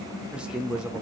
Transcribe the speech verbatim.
Her skin was of a